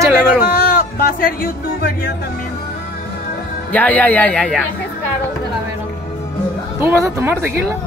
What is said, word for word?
Échale, pero va, va a ser youtuber ya también. Ya, ya, ya, ya, ya. Viajes caros de la Vero. ¿Tú vas a tomar tequila?